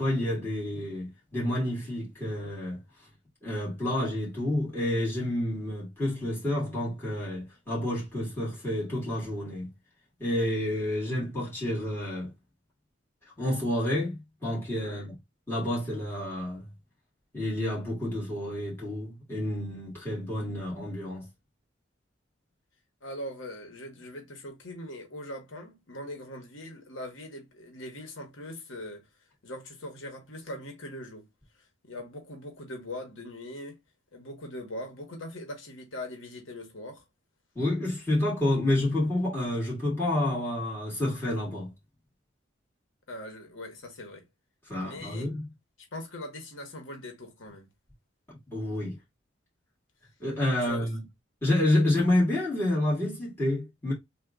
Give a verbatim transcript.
voyais des, des magnifiques euh, euh, plages et tout. Et j'aime plus le surf, donc euh, là-bas je peux surfer toute la journée. Et euh, j'aime partir euh, en soirée, donc euh, là-bas c'est la... il y a beaucoup de soirées et tout, et une très bonne euh, ambiance. Alors, euh, je, je vais te choquer, mais au Japon, dans les grandes villes, la ville est- les villes sont plus... euh, genre, tu sortiras plus la nuit que le jour. Il y a beaucoup, beaucoup de boîtes de nuit, beaucoup de bars, beaucoup d'affi- d'activités à aller visiter le soir. Oui, je suis d'accord, mais je peux pas, euh, je peux pas euh, surfer là-bas. Euh, je- ouais, ça c'est vrai. Enfin, ah Mais oui. je pense que la destination vaut le détour quand même. Oui. Euh, Tu as euh, aussi... j'ai- j'ai- J'aimerais bien ver- la visiter,